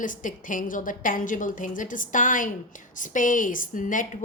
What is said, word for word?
realistic things or the tangible things. It is time, space, network.